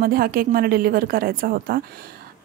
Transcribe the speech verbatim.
मध्ये हा केक मला डिलिव्हर करायचा होता.